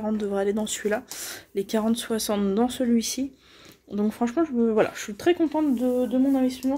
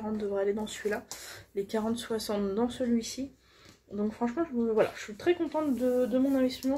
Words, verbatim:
quarante devrait aller dans celui-là, les quarante soixante dans celui-ci. Donc franchement, je, me, voilà, je suis très contente de, de mon investissement.